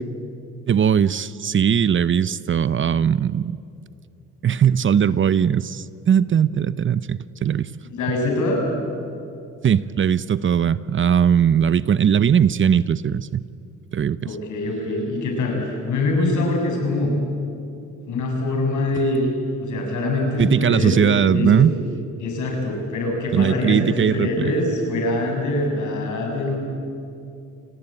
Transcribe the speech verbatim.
The Boys, sí, la he visto. Um, Soldier Boy es. Sí, sí, la he visto. ¿La viste toda? Sí, la he visto toda. Um, la, vi con- la vi en emisión, inclusive, sí. Te digo que sí. Ok, ok. ¿Y qué tal? A mí me gusta porque es como una forma de, o sea, claramente es Critica a la muy de, sociedad, de ¿no? discutir. Exacto, pero ¿qué La pasaría si los crítica y refleja. superhéroes fueran de verdad en un